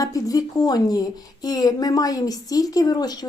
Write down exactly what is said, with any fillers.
на підвіконні, і ми маємо стільки вирощувати.